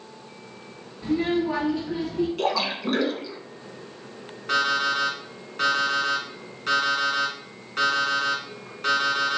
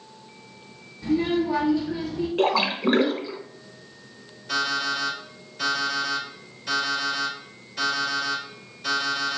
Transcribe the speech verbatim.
nang one fifty